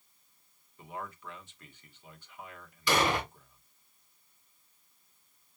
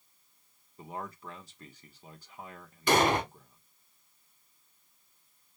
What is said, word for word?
The large brown species likes higher and shallow ground.